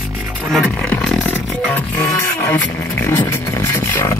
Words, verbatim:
Wanna be